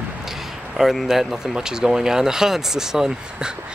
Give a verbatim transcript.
Other than that, nothing much is going on. It's the sun.